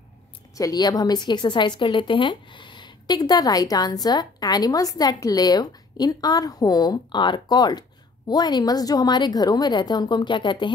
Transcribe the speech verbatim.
चलिए अब हम इसकी एक्सरसाइज कर लेते हैं। Tick the right answer. Animals that live in our home are called. वो एनिमल्स जो हमारे घरों में रहते हैं उनको हम क्या कहते हैं?